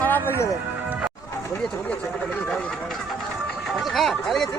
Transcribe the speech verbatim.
খারাপ হয়ে যাবে বলিয়েছে বলিয়েছে খা